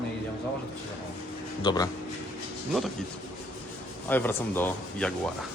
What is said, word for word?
Nie idziemy, założę to się zachować. Dobra. No to git. A ja wracam do Jaguara.